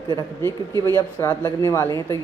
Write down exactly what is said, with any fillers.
रख दिए, क्योंकि भाई अब श्राद्ध लगने वाले हैं तो